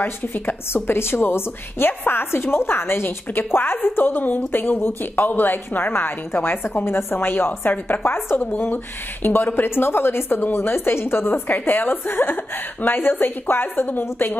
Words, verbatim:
Acho que fica super estiloso e é fácil de montar, né, gente? Porque quase todo mundo tem um look all black no armário. Então essa combinação aí, ó, serve pra quase todo mundo. Embora o preto não valorize todo mundo, não esteja em todas as cartelas, mas eu sei que quase todo mundo tem